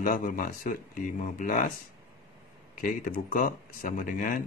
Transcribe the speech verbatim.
bermaksud lima belas. Okey, kita buka sama dengan